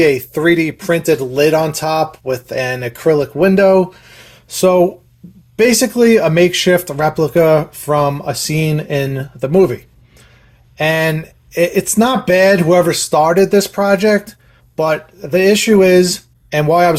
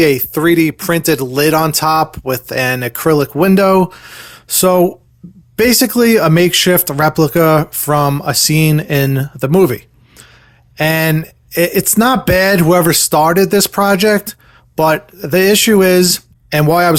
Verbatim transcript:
a three D printed lid on top with an acrylic window. So basically a makeshift replica from a scene in the movie. And it's not bad, whoever started this project, but the issue is, and why I was